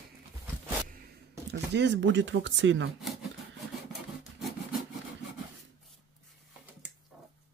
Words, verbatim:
Здесь будет вакцина.